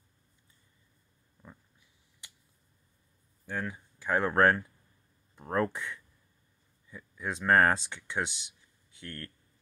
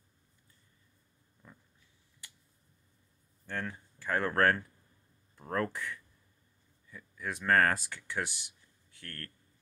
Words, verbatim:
Then Kylo Ren broke his mask because he